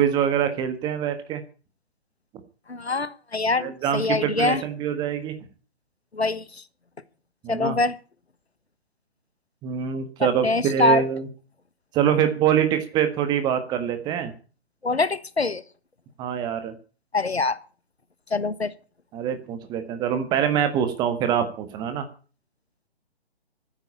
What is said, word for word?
Quiz वगैरह खेलते हैं बैठ के। हाँ यार एग्जाम सही की आइडिया है। प्रिपरेशन भी हो जाएगी। वही है चलो ना। फिर हम्म चलो करते हैं फिर स्टार्ट चलो फिर पॉलिटिक्स पे थोड़ी बात कर लेते हैं। पॉलिटिक्स पे। हाँ यार। अरे यार चलो फिर। अरे पूछ लेते हैं, चलो पहले मैं पूछता हूँ फिर आप पूछना ना।